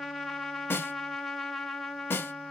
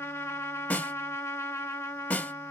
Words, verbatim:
(no speech)